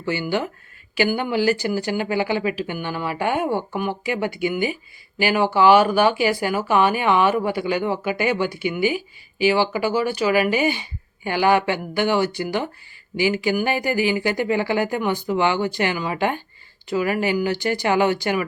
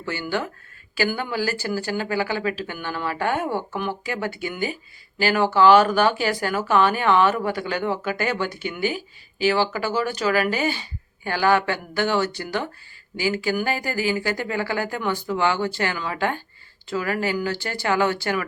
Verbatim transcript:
పోయిందో. కింద మళ్ళీ చిన్న చిన్న పిలకలు పెట్టుకుంది అనమాట. ఒక్క మొక్కే బతికింది. నేను ఒక ఆరు దాకా వేసాను, కానీ ఆరు బతకలేదు, ఒక్కటే బతికింది. ఈ ఒక్కట కూడా చూడండి ఎలా పెద్దగా వచ్చిందో. దీని కింద అయితే దీనికైతే పిలకలు అయితే మస్తు బాగా వచ్చాయన్నమాట. చూడండి ఎన్ని వచ్చాయి, చాలా వచ్చాయన్నమాట.